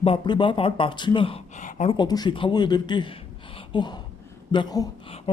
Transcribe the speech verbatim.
বাপরে বাপ, আর পারছি না, আর কত শেখাবো এদেরকে। ও দেখো